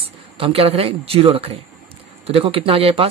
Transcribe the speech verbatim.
तो हम क्या रख रहे हैं, जीरो रख रहे हैं। तो देखो कितना आ गया पास,